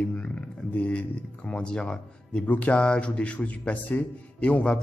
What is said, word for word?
des, comment dire, des blocages ou des choses du passé, et on va